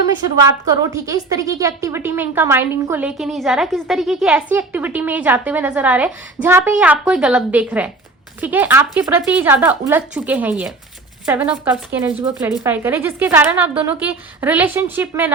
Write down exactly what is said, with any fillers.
में शुरुआत करो, ठीक है। इस तरीके की एक्टिविटी में इनका माइंड इनको लेके नहीं जा रहा है, किसी तरीके की ऐसी एक्टिविटी में जाते हुए नजर आ रहे हैं जहां पे ये आपको गलत देख रहे हैं, ठीक है। आपके प्रति ज्यादा उलझ चुके हैं ये। सेवन ऑफ कप्स की एनर्जी को क्लैरिफाई करें, जिसके कारण आप दोनों के रिलेशनशिप में